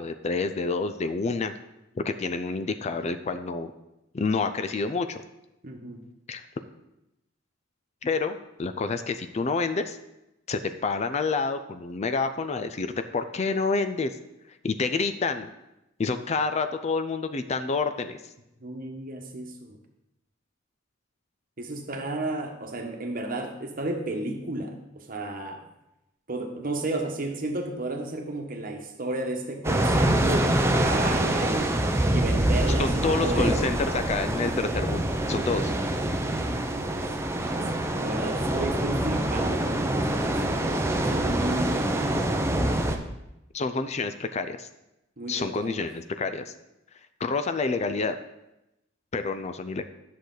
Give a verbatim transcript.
de tres, de dos, de una, porque tienen un indicador el cual no, no ha crecido mucho. Ujú. Pero la cosa es que si tú no vendes, se te paran al lado con un megáfono a decirte por qué no vendes y te gritan. Y son cada rato todo el mundo gritando órdenes. No me digas eso. Eso está, o sea, en, en verdad está de película. O sea, pod- no sé, o sea, si- siento que podrás hacer como que la historia de este call center y venderla Son así todos los como call de, centers acá en el tercer mundo. Son todos. en verdad, estoy, estoy flipando con lo que estás diciendo. Son condiciones precarias. Muy Son bien. condiciones precarias. Rozan la ilegalidad, pero no son ilegales.